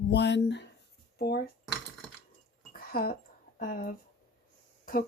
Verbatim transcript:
one fourth cup of